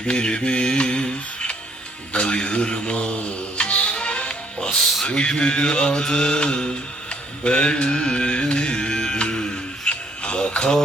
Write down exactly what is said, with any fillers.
bir bir dayırmaz. Aslı gibi adı bellidir. Bakar